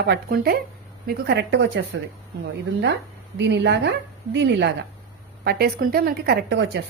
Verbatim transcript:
పట్టుకుంటే మీకు కరెక్ట్గా వచ్చేస్తుంది. ఇది ఉందా, దీని ఇలాగా దీని ఇలాగా పట్టేసుకుంటే మనకి కరెక్ట్గా వచ్చేస్తుంది.